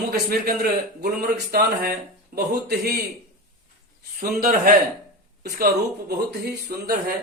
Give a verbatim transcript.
जम्मू कश्मीर के अंदर गुलमर्ग स्थान है, बहुत ही सुंदर है, उसका रूप बहुत ही सुंदर है।